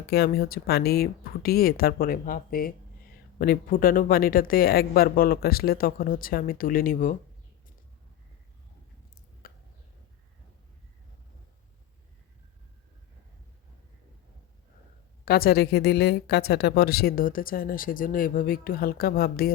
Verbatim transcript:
কে আমি হচ্ছে পানি ফুটিয়ে তারপরে ভাপে মানে ফুটানো পানিটাতে একবার বলক আসলে তখন হচ্ছে আমি তুলে নিব। কাঁচা রেখে দিলে কাঁচাটা পরে সিদ্ধ হতে চায় না, সেজন্য এভাবে একটু হালকা ভাপ দিয়ে